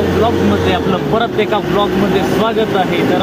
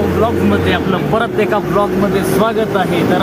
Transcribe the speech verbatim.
ब्लॉगमध्ये आपलं परत एका ब्लॉगमध्ये स्वागत आहे. तर